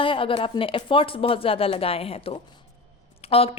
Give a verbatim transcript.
है अगर आपने एफर्ट्स बहुत ज़्यादा लगाए हैं तो। और